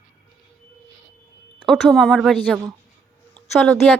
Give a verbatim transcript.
ওঠো, মামার বাড়ি যাব। চলো দিয়া